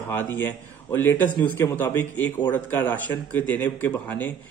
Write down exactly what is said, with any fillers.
बढ़ा दी है। और लेटेस्ट न्यूज के मुताबिक एक औरत का राशन के देने के बहाने